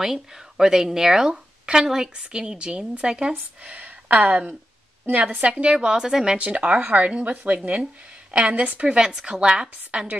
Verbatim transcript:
point, or they narrow, kind of like skinny jeans, I guess. Um, now the secondary walls, as I mentioned, are hardened with lignin, and this prevents collapse under